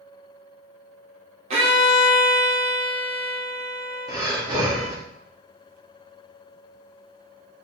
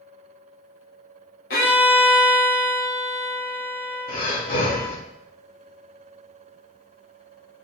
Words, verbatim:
(no speech)